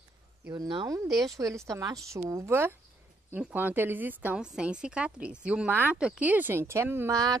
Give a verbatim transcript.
Eu não deixo eles tomar chuva enquanto eles estão sem cicatriz. E o mato aqui, gente, é mato.